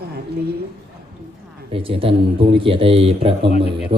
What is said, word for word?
ได้เชิญท่านผู้มีเกียรติได้ประนมมือ